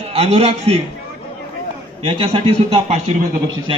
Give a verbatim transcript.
अनुराग सिंग याच्यासाठी सुद्धा पाचशे रुपयाचं बक्षीस आहे.